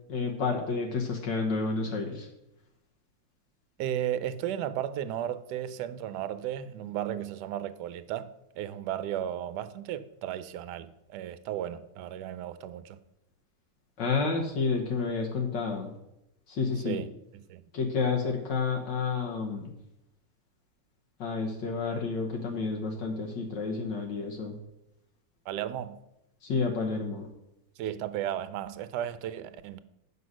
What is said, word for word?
eh, parte te estás quedando de Buenos Aires? Eh, estoy en la parte norte, centro norte, en un barrio que se llama Recoleta. Es un barrio bastante tradicional. Eh, está bueno, la verdad que a mí me gusta mucho. Ah, sí, del que me habías contado. Sí, sí, Sí, sí. sí, sí. Que queda cerca a, a este barrio que también es bastante así tradicional y eso. Palermo. Sí, a Palermo. Sí, está pegado. Es más, esta vez estoy en